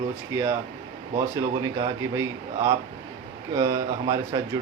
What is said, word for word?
approach किया, बहुत से लोगों ने कहा कि भाई आप आ, हमारे साथ जुड़